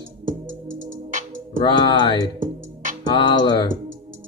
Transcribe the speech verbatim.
ride, holler.